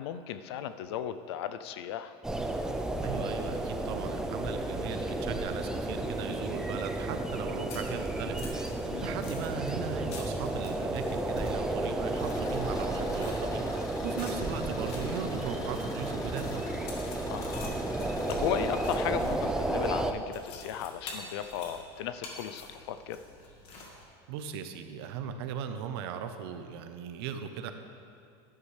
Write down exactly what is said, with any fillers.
ممكن فعلًا تزوّد عدد السياح. أيوه، أيوه، أكيد طبعًا، الحملات الريفية بتشجّع ناس كتير كده يزوروا البلد حتى لو الموقع كان مختلف، التحدي بقى هنا إن أصحاب الأماكن كده يلاقوا طريقة يحافظوا على الخطوات دي، وفي نفس الوقت برضه يراضوا توقعات الضيوف الجداد. طب هو إيه أكتر حاجة ممكن تتعمل عندنا كده في السياحة علشان الضيافة تناسب كل الثقافات كده؟ بُص يا سيدي، أهم حاجة بقى إن هم يعرفوا يعني يقروا كده